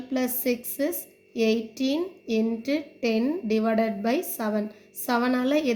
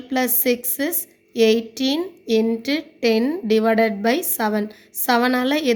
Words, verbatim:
plus six is eighteen into ten divided by seven. seven ஆல